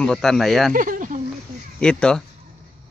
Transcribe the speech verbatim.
rambutan na yan. Ito